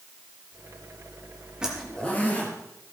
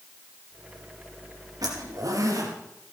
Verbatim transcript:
(no speech)